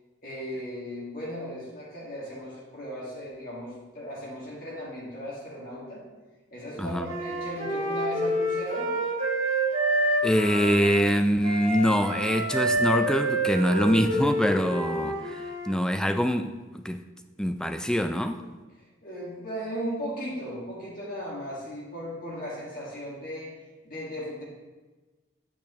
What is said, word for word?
Eh, bueno, es una que hacemos pruebas, eh, digamos, tra- hacemos entrenamiento de astronauta. Esa es una Ajá. parte chévere. ¿Tú alguna vez has buceado? Eh, no, he hecho snorkel, que no es lo mismo, pero no, es algo que, parecido, ¿no? Eh, eh, un poquito, un poquito nada más, y por, por la sensación de, de, de,